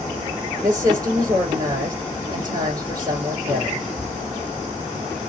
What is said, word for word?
This system is organized in times for somewhat better.